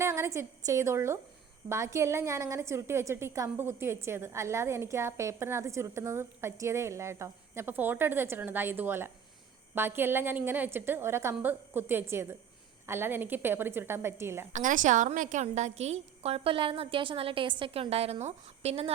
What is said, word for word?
അങ്ങനെ ചെയ്തോളൂ. ബാക്കിയെല്ലാം ഞാൻ അങ്ങനെ ചുരുട്ടി വെച്ചിട്ട് ഈ കമ്പ് കുത്തി വെച്ചത്, അല്ലാതെ എനിക്ക് ആ പേപ്പറിനകത്ത് ചുരുട്ടുന്നത് പറ്റിയതേ ഇല്ല കേട്ടോ. ഞാൻ ഇപ്പോൾ ഫോട്ടോ എടുത്ത് വെച്ചിട്ടുണ്ട് ദാ ഇതുപോലെ. ബാക്കിയെല്ലാം ഞാൻ ഇങ്ങനെ വെച്ചിട്ട് ഓരോ കമ്പ് കുത്തി വെച്ചത്, അല്ലാതെ എനിക്ക് പേപ്പറിൽ ചുരുട്ടാൻ പറ്റിയില്ല. അങ്ങനെ ഷവർമയൊക്കെ ഉണ്ടാക്കി, കുഴപ്പമില്ലായിരുന്നു, അത്യാവശ്യം നല്ല ടേസ്റ്റൊക്കെ ഉണ്ടായിരുന്നു. പിന്നെ